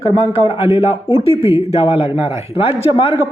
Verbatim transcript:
क्रमांकावर आलेला ओटीपी द्यावा लागणार आहे. राज्य मार्ग